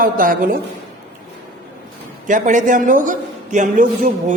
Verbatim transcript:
होता है, बोलो क्या पढ़े थे हम लोग कि हम लोग जो